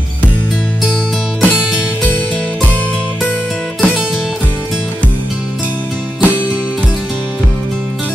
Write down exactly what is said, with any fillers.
(no speech)